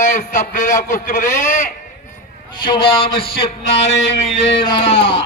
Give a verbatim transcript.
संपलेल्या कुस्तीमध्ये शुभम शितनाळे विजय झाला.